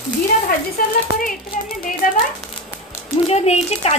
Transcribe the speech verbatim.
जीरा भाजी सारा पर ये देदेबा मुझे नहीं